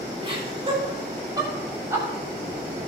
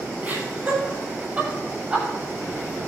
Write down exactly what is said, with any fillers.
(no speech)